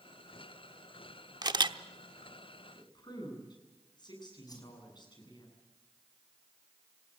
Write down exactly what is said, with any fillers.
Approved, sixteen dollars to the end.